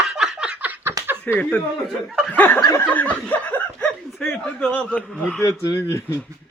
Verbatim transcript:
সেটা সেটা তো আছে মুতে আছে নাকি